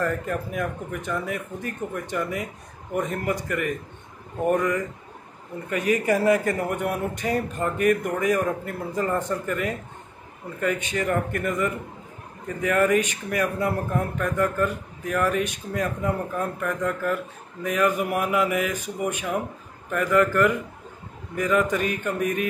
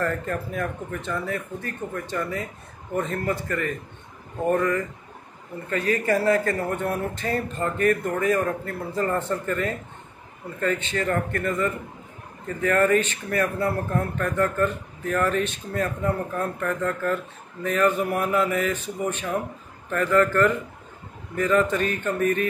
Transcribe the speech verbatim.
है कि अपने आप को पहचाने, खुद ही को पहचाने और हिम्मत करे। और उनका ये कहना है कि नौजवान उठें, भागे, दौड़े और अपनी मंजिल हासिल करें। उनका एक शेर आपकी नज़र कि दियार इश्क में अपना मकाम पैदा कर, दियार इश्क में अपना मकाम पैदा कर, नया ज़माना नए सुबह शाम पैदा कर, मेरा तरीक़ अमीरी